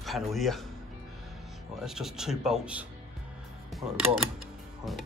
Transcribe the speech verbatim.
panel here. Right, that's just two bolts, one at the bottom, one at the